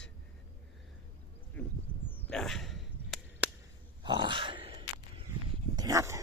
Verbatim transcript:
Ah, ah, enough.